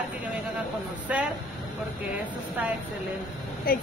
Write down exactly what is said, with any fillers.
Que vengan a conocer porque eso está excelente.